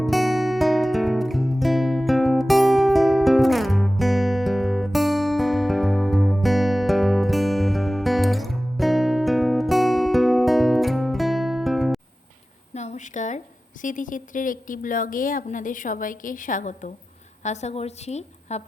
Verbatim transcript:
নমস্কার, স্মৃতিচিত্রের একটি ব্লগে আপনাদের সবাইকে স্বাগত। আশা করছি